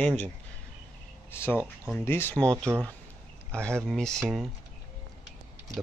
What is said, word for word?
engine. So on this motor I have missing the